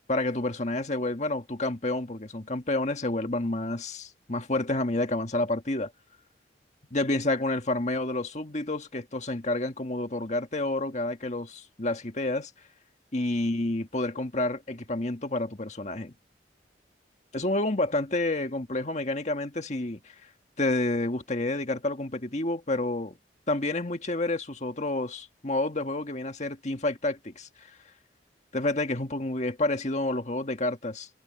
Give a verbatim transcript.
para que tu personaje se vuelva, bueno, tu campeón, porque son campeones, se vuelvan más, más fuertes a medida que avanza la partida. Ya piensa con el farmeo de los súbditos, que estos se encargan como de otorgarte oro cada que los las hiteas y poder comprar equipamiento para tu personaje. Es un juego bastante complejo mecánicamente si te gustaría dedicarte a lo competitivo, pero también es muy chévere sus otros modos de juego que viene a ser Teamfight Tactics. T F T, que es un poco es parecido a los juegos de cartas.